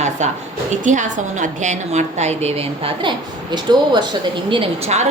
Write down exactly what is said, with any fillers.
ಇತಿಹಾಸ ಇತಿಹಾಸವನ್ನು ಅಧ್ಯಯನ ಮಾಡ್ತಾ ಇದ್ದೇವೆ ಅಂತ ಆದರೆ ಎಷ್ಟೋ ವರ್ಷದ ಹಿಂದಿನ ವಿಚಾರ